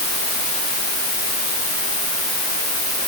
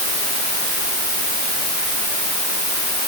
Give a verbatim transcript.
(no speech)